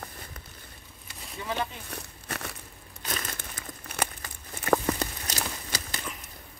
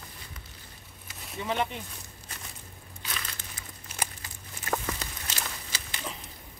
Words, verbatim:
Yung malaki.